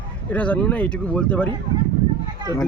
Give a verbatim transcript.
এটা জানি না, এইটুকু বলতে পারি। তো